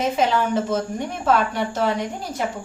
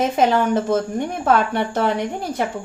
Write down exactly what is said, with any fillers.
life ఎలా ఉండబోతుంది మీ పార్ట్నర్తో అనేది నేను చెప్ప